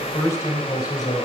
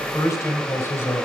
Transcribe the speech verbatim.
First interval is